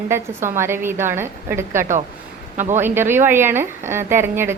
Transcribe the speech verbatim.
രണ്ട് H S ഒമാരെ വീതമാണ് എടുക്കുക കേട്ടോ. അപ്പോൾ ഇൻ്റർവ്യൂ വഴിയാണ് തിരഞ്ഞെടുക്കുക.